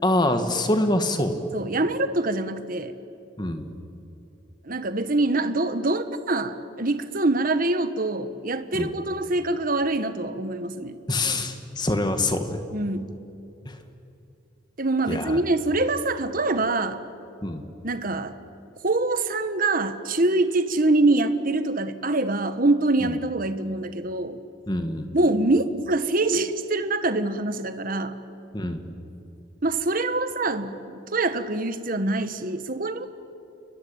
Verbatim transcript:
ああ、それはそそう、やめろとかじゃなくて、う。うん。なんか別にな、ど、どんな理屈を並べようと、やってうん。ることの性格が悪いなとは思いますね。それはそうね。うん。でもまあいや別にね、それがさ、例えば、ー、うん。なんか、高さんが中いち、中ににやってるとかであれば、本当にやめたうん。方がいいと思うんだけど、うん。もうみんなが成人してる中での話だから、うん。まあそれをさ、とやかく言う必要はないし、そこに